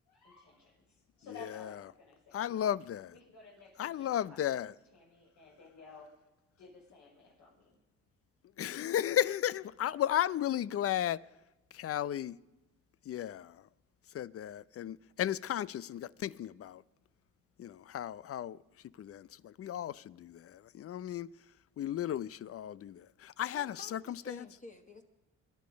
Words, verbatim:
So that's all I Yeah. was gonna say. I And then love that. we can go to the next I agenda love item that. since Tammy and Danielle did the Sandland on me. I, well, I'm really glad Callie, yeah, said that and, and is conscious and got thinking about, you know, how, how she presents. Like, we all should do that. You know what I mean? We literally should all do that. I had a circumstance. Too, because